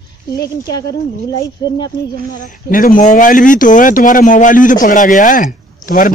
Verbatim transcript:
लेकिन क्या करूं, भूल आई, फिर मैं अपनी जिम्मेदारी। नहीं तो मोबाइल भी तो है तुम्हारा, मोबाइल भी तो पकड़ा गया है तुम्हारे